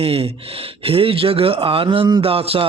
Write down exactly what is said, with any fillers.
हे जग आनंदाचा